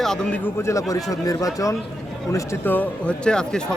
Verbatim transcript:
আদমদীঘি উপজেলা পরিষদ নির্বাচন অনুষ্ঠিত হচ্ছে আজকে